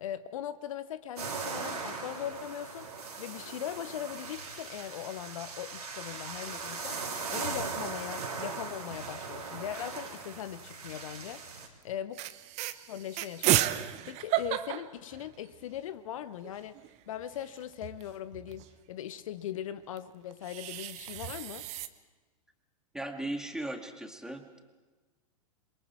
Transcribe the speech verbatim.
Ee, o noktada mesela kendini asla zorlamıyorsun ve bir şeyler başarabileceksin eğer o alanda, o iş kolunda her neyse onu yapmamaya, yapamamaya başlıyorsun. Veya zaten istesen de çıkmıyor bence. Ee, bu kontrolleşme yaşıyor. Peki e, senin işinin eksileri var mı? Yani ben mesela şunu sevmiyorum dediğin ya da işte gelirim az vesaire dediğin bir şey var mı? Ya değişiyor açıkçası.